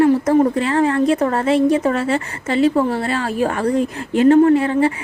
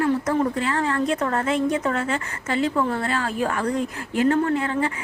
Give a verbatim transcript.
நான் முத்தம் கொடுக்குறேன், அவன் அங்கேயே தொடாத இங்கே தொடாத தள்ளி போங்கிறேன். ஐயோ அது என்னமோ நேரங்க